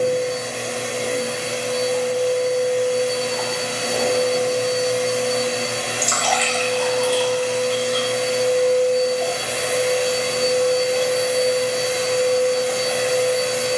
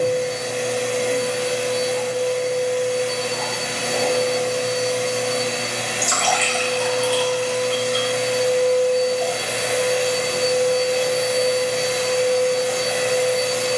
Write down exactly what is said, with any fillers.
(no speech)